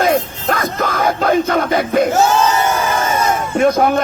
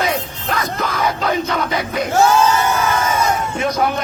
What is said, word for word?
রাষ্ট্র আরেকবার ইনশাআল্লাহ দেখবে। প্রিয় সংগ্রাম